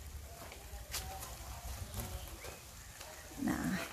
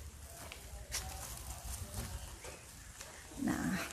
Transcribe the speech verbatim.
Nah,